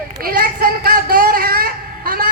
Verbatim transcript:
Election का दौर है।